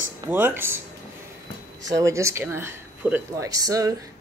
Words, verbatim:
works. So we're just gonna put it like so.